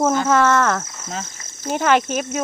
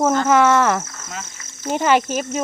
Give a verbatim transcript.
คุณค่ะนี่ถ่ายคลิปอยู่